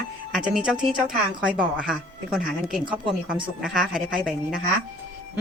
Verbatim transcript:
อาจจะมีเจ้าที่เจ้าทางคอยบอกอะค่ะเป็นคนหาเงินเก่งครอบครัวมีความสุขนะคะใครได้ไพ่ใบนี้นะคะ